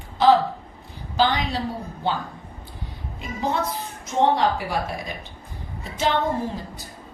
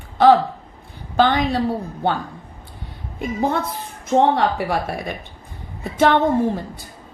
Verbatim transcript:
अब pile number one, एक बहुत स्ट्रॉन्ग आप पे बात है दैट द टावर मूवमेंट.